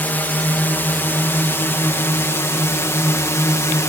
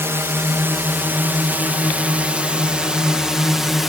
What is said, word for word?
(no speech)